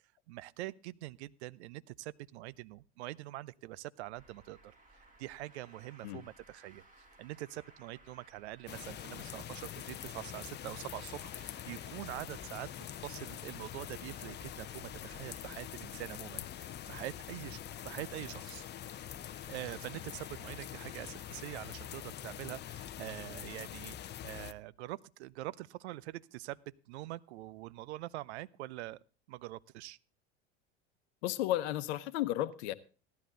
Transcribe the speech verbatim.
محتاج جدًا، جدًا إن أنت تثبّت مواعيد النوم، مواعيد النوم عندك تبقى ثابتة على قد ما تقدر، دي حاجة مهمة فوق إمم. ما تتخيل، إن أنت تثبّت مواعيد نومك على الأقل مثلًا تنام الساعة اتناشر بالليل تصحى الساعة ستة أو سبعة الصبح يكون عدد ساعات متصل، الموضوع ده بيفرق جدًا فوق ما تتخيل في حياة الإنسان عمومًا، في حياة أي ش في حياة أي شخص. آآ فإن أنت تثبّت مواعيدك دي حاجة أساسية علشان تقدر تعملها. آآ يعني آآ جرّبت ت جرّبت الفترة اللي فاتت تثبّت نومك و والموضوع نفع معاك والّا ما جرّبتش؟ بُص، هو أنا صراحةً جرّبت يعني